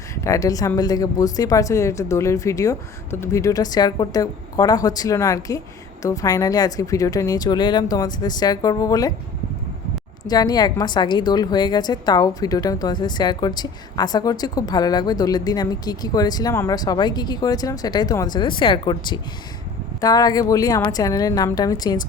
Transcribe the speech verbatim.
Title thumbnail থেকে বুঝতেই পারছো যে এটা দোলের ভিডিও। তো ভিডিওটা শেয়ার করতে করা হচ্ছিল না আর কি। তো ফাইনালি আজকে ভিডিওটা নিয়ে চলে এলাম তোমাদের সাথে শেয়ার করব বলে। জানি এক মাস আগেই দোল হয়ে গেছে, তাও ভিডিওটা আমি তোমাদের সাথে শেয়ার করছি। আশা করছি খুব ভালো লাগবে। দোলের দিন আমি কি কি করেছিলাম, আমরা সবাই কি কি করেছিলাম সেটাই তোমাদের সাথে শেয়ার করছি। তার আগে বলি, আমার চ্যানেলের নামটা আমি চেঞ্জ